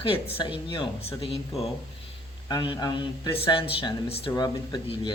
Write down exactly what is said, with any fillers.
sa inyo, sa tingin ko, ang ang presensya ni Mister Robin Padilla